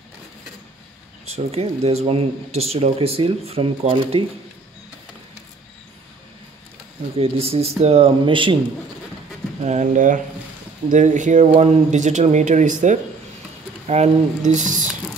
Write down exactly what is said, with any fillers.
So okay, there's one tested OK seal from quality. Okay, this is the machine, and uh, there here one digital meter is there, and this